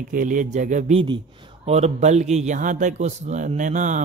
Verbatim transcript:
के लिए जगह भी दी, और बल्कि यहाँ तक उसने ना